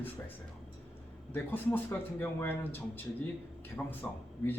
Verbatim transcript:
수가 있어요. 근데 코스모스 같은 경우에는 정책이 개방성, 위주